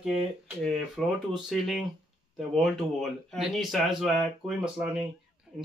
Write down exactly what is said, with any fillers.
के floor to ceiling ते wall to wall any size है, कोई मसला नहीं।